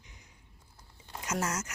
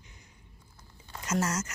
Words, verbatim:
คะน้าค่ะ